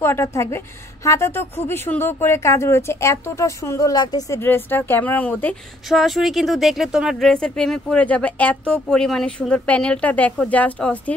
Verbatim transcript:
Quarter থাকবে। হাতা তো খুবই সুন্দর করে কাজ রয়েছে, এতটা সুন্দর লাগতেছে ড্রেসটা ক্যামেরার মধ্যে। সরাসরি কিন্তু দেখলে তোমরা ড্রেসের প্রেমে পড়ে যাবে, এত পরিমাণে সুন্দর। প্যানেলটা দেখো জাস্ট অস্থির।